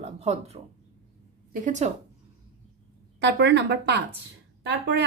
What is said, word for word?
ভদ্র, দেখেছো? তারপরে নাম্বার পাঁচ, তারপরে